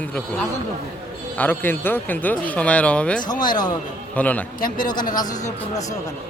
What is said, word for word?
রাজেন্দ্রপুর আরো কিন্তু কিন্তু সময়ের অভাবে সময়ের অভাবে হলো না। ক্যাম্পের ওখানে রাজেন্দ্রপুর আছে ওখানে